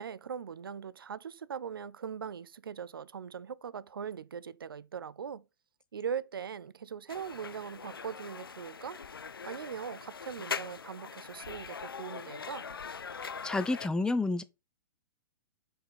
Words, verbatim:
네, 그런 문장도 자주 쓰다 보면 금방 익숙해져서 점점 효과가 덜 느껴질 때가 있더라고. 이럴 땐 계속 새로운 문장으로 바꿔주는 게 좋을까? 아니면 같은 문장을 반복해서 쓰는 게 더 도움이 될까? 자기 격려 문장